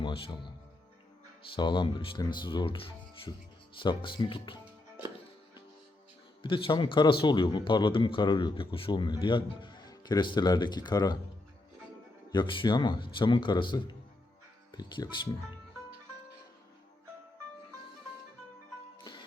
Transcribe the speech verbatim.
Maşallah. Sağlamdır. İşlemesi zordur. Şu sap kısmı tut. Bir de çamın karası oluyor. Bu parladı mı kararıyor. Pek hoş olmuyor. Diğer kerestelerdeki kara yakışıyor ama çamın karası pek yakışmıyor.